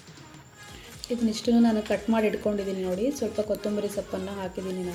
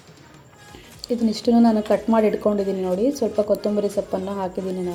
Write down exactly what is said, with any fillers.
ಇದನ್ನಿಷ್ಟನ್ನು ನಾನು ಕಟ್ ಮಾಡಿ ಇಟ್ಕೊಂಡಿದ್ದೀನಿ ನೋಡಿ. ಸ್ವಲ್ಪ ಕೊತ್ತಂಬರಿ ಸೊಪ್ಪನ್ನು ಹಾಕಿದ್ದೀನಿ ನಾನು.